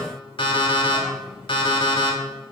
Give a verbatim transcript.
(no speech)